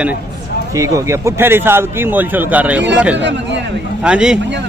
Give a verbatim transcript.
ठीक हो गया। पुट्ठे हिसाब की मोल छोल कर रहे हो? हाँ जी